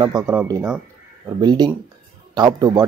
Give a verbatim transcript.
என்ன பார்க்குறோம் அப்படின்னா ஒரு பில்டிங் டாப் டு பாட்டம்